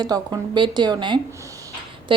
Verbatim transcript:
তখন বেটেও নেয়। তো